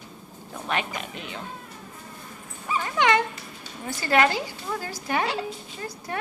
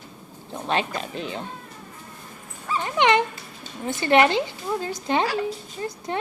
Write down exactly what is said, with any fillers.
Don't like that, do you? Bye-bye. You want to see Daddy? Oh, there's Daddy. There's Daddy.